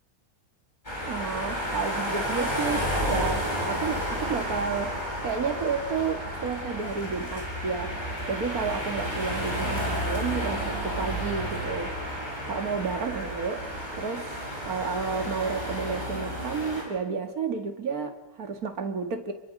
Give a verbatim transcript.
Nah, kalau menurut gue sih ya aku aku bakal kayaknya tuh itu selesai di hari Jumat ya. Jadi kalau aku nggak pulang di malam dan Sabtu pagi gitu. Kalau mau bareng ayo. Terus kalau mau rekomendasi makan ya biasa di Jogja harus makan gudeg ya.